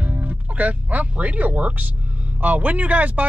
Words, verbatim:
Okay, well, radio works. Uh, when you guys buy